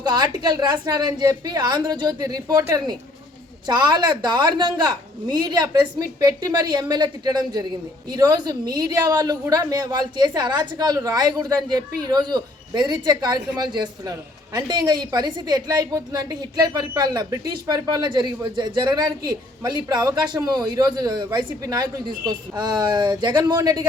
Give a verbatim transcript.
ఒక ఆర్టికల్ రాసినారని చెప్పి ఆంధ్రజ్యోతి రిపోర్టర్ని చాలా దారుణంగా మీడియా ప్రెస్ మీట్ పెట్టి మరి ఎమ్మెల్యే తిట్టడం జరిగింది. ఈరోజు మీడియా వాళ్ళు కూడా మే వాళ్ళు చేసే అరాచకాలు రాయకూడదని చెప్పి ఈరోజు బెదిరించే కార్యక్రమాలు చేస్తున్నారు. అంటే ఇంకా ఈ పరిస్థితి ఎట్లా అయిపోతుందంటే హిట్లర్ పరిపాలన, బ్రిటిష్ పరిపాలన జరిగి జరగడానికి మళ్ళీ ఇప్పుడు అవకాశము ఈరోజు వైసీపీ నాయకులు తీసుకొస్తున్నారు. జగన్మోహన్ రెడ్డి